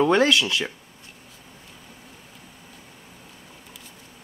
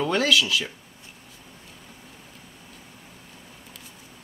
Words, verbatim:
relationship.